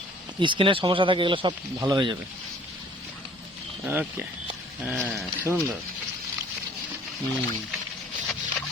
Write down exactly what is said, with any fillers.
স্কিনের সমস্যা থাকে এগুলো সব ভালো হয়ে যাবে। ওকে, হ্যাঁ সুন্দর। হুম